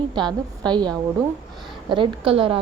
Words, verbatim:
ನೀಟಾದ fry ಆವಡು red colour